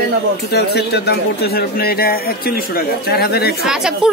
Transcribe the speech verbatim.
Total সেটটার দাম পড়তেছে আপনার এটা একচল্লিশশো টাকা, চার হাজার একশো।